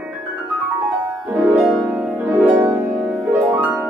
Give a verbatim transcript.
(no speech)